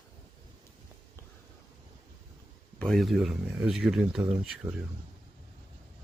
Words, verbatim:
Bayılıyorum ya. Özgürlüğün tadını çıkarıyorum.